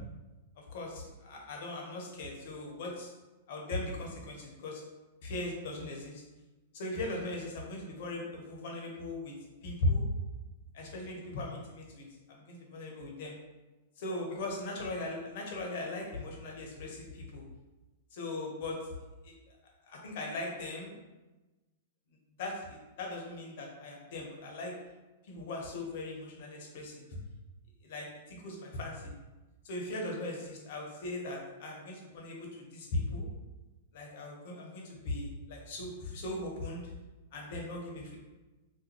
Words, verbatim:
of course, I, I don't, I'm not scared. So, but I'll bear the consequences because fear doesn't exist. So if fear does not exist, I'm going to be very vulnerable with people, especially the people I'm intimate with. I'm going to be vulnerable with them. So because naturally, I, naturally I like emotionally expressive people. So, but it, I think I like them. That that doesn't mean that I am them. But I like people who are so very emotionally expressive. It, like it tickles my fancy. So if fear does not exist, I would say that I'm going to be vulnerable to these people. Like I'm going, I'm going to be like so so open and then not give a